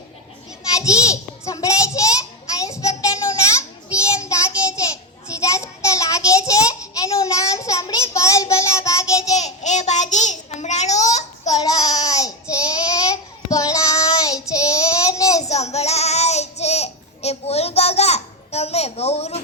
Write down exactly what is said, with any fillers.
માજી સંભળાય છે? આ ઇન્સ્પેક્ટર નું નામ પીએમ દાગે છે. સીધા સીધા લાગે છે, એનું નામ સાંભળી બલ બલા ભાગે છે. એ બાજી સંભળાણો? કળાય છે, ભણાય છે ને સંભળાય છે. એ બોલ કાકા, તમે બહુ